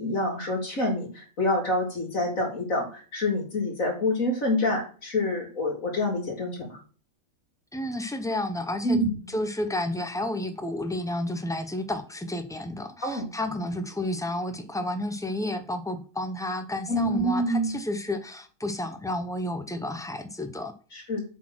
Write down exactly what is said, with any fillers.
一样，说劝你不要着急，再等一等，是你自己在孤军奋战，是我我这样理解正确吗？嗯，是这样的，而且嗯。就是感觉还有一股力量，就是来自于导师这边的。哦。他可能是出于想让我尽快完成学业，包括帮他干嗯项目啊，他嗯嗯。其实是不想让我有这个孩子的。是。